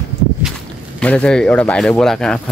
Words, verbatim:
मैले चाहिँ एउटा भाइले बोलाएको आँखा